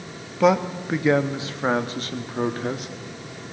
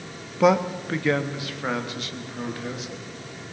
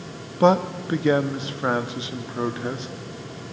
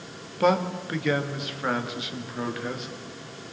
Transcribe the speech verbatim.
"But," began Miss Frances in protest.